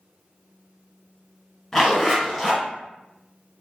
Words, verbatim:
(no speech)